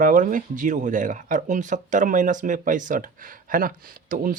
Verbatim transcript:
बराबर में जीरो हो जाएगा और उनसत्तर माइनस में पैंसठ है ना, तो उन